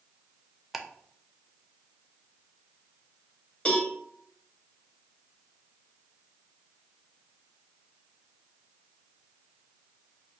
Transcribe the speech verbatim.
(no speech)